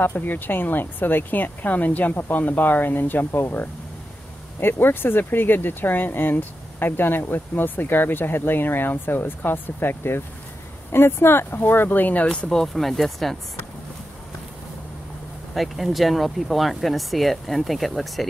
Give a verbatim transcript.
top of your chain link so they can't come and jump up on the bar and then jump over. It works as a pretty good deterrent, and I've done it with mostly garbage I had laying around, so it was cost effective. And it's not horribly noticeable from a distance. Like, in general, people aren't going to see it and think it looks hideous.